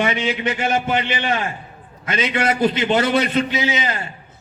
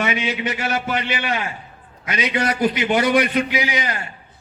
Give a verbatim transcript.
आणि एकमेकाला पाडलेला आहे. अनेक वेळा कुस्ती बरोबर सुटलेली आहे.